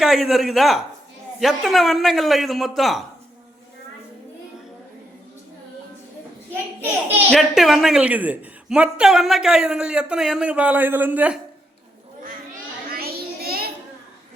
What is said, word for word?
காகிதம் இருக்குதா? எத்தனை வண்ணங்கள்ல இது மொத்தம்? எட்டு வண்ணங்கள் இருக்குது. மொத்த வண்ண காகிதங்கள் எத்தனை எண்ணுங்க பார்க்கலாம் இதுல இருந்து?